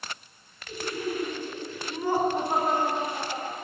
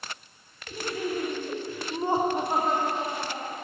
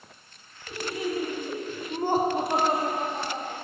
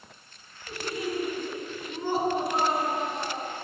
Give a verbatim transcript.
(no speech)